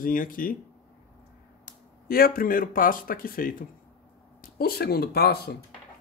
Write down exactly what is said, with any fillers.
aqui. E o primeiro passo está aqui feito. O segundo passo